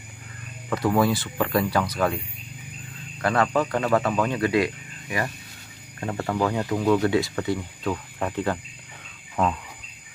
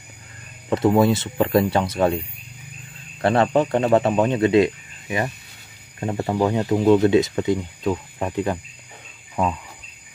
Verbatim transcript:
pertumbuhannya super kencang sekali. Karena apa? Karena batang bawahnya gede ya. Karena batang bawahnya tunggul gede seperti ini. Tuh, perhatikan. Oh,